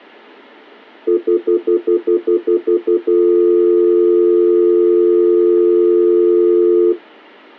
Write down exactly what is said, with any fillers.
(no speech)